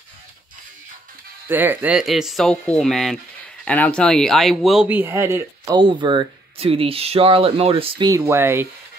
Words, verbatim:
There, that is so cool, man. And I'm telling you, I will be headed over to the Charlotte Motor Speedway